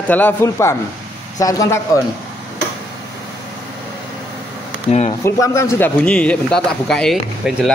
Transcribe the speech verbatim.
adalah full pump saat kontak on. Nah, full pump kan sudah bunyi. Bentar tak buka e, pengen jelas.